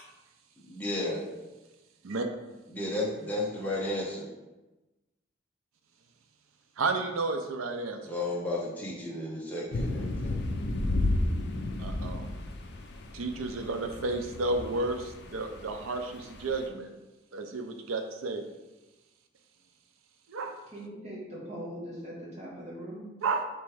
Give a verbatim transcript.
Yeah. Yeah, that's, that's the right answer. How do you know it's the right answer? Well, I'm about to teach it in a second. Uh-oh. Teachers are going to face the worst, the, the harshest judgment. Let's hear what you got to say. Can you take the poll that's at the top of the room?